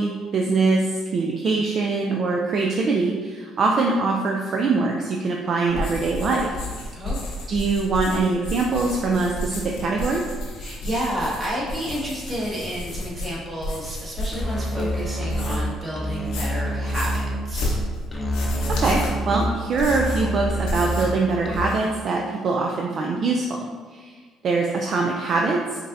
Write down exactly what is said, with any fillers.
business, communication, or creativity often offer frameworks you can apply in everyday life. Oh. Do you want any examples from a specific category? Yeah, I'd be interested in some examples, especially ones focusing on building better habits. Okay, well, here are a few books about building better habits that people often find useful. There's Atomic Habits